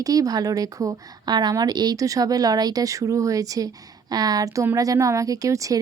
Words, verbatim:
কেই ভালো রেখো। আর আমার এই তো সবে লড়াইটা শুরু হয়েছে, আর তোমরা যেন আমাকে কেউ ছেড়ে